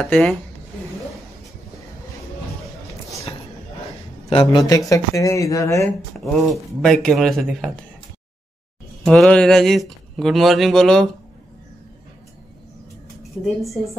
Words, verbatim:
आते हैं तो आप लोग देख सकते हैं इधर है वो बैक कैमरे से दिखाते हैं। बोलो लीला जी गुड मॉर्निंग बोलो दिल से।